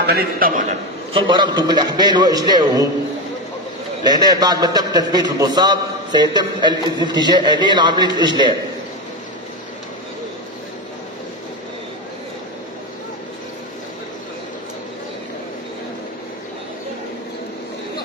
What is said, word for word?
عمليه الطبقه ثم ربطوا بالاحبال واجلاؤه. لهنا بعد ما تم تثبيت المصاب سيتم الالتجاء اليه لعمليه الاجلاء.